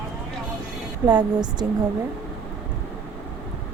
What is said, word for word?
Flag hosting হবে।